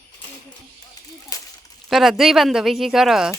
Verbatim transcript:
তোরা দুই বান্ধবী কি করস?